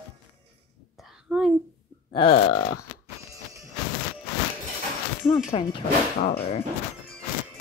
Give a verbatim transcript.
Time. Ugh. I'm not time to color.